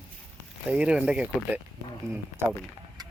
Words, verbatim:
தயிர் வெண்டைக்காய் கூட்டு. ம் சாப்பிடுங்க.